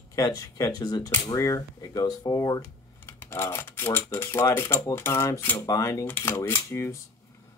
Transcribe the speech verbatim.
catch catches it to the rear, it goes forward. Uh, work the slide a couple of times, no binding, no issues.